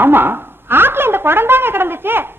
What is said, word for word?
ஆமா ஆத்துல இந்த குடம் தாங்க கிடந்துச்சு.